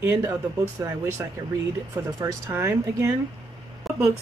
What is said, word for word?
end of the books that I wish I could read for the first time again. What books